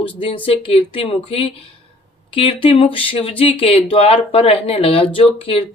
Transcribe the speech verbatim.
उस दिन से कीर्तिमुखी कीर्तिमुख शिवजी के द्वार पर रहने लगा। जो कीर्ति